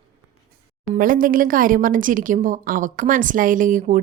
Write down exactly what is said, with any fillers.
നമ്മളെന്തെങ്കിലും കാര്യം പറഞ്ഞിരിക്കുമ്പോൾ അവൾക്ക് മനസ്സിലായില്ലെങ്കിൽ കൂടി